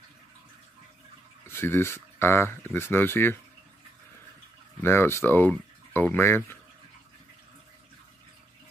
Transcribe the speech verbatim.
See this eye and this nose here? Now it's the old old man.